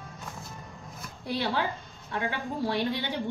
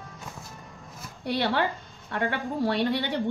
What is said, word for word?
এই আমার আটাটা পুরো ময়ন হয়ে গেছে।